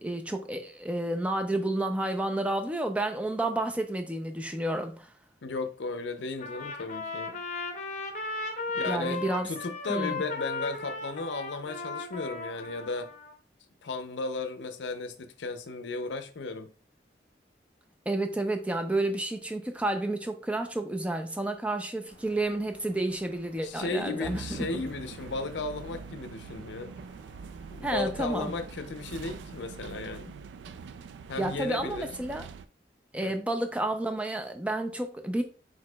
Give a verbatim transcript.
e, çok e, e, nadir bulunan hayvanlar avlıyor. Ben ondan bahsetmediğini düşünüyorum. Yok öyle değil canım tabii ki. Yani Yani biraz tutup da bir hmm, Be- Bengal kaplanı avlamaya çalışmıyorum yani ya da pandalar mesela nesli tükensin diye uğraşmıyorum. evet evet, yani böyle bir şey çünkü kalbimi çok kırar, çok üzer. Sana karşı fikirlerimin hepsi değişebilir yani Şey gibi Erdem. şey gibi düşün, balık avlamak gibi düşün ya. He, Balık tamam. avlamak kötü bir şey değil ki mesela yani. Hem Ya tabii ama yenebilir. mesela e, balık avlamaya ben çok bir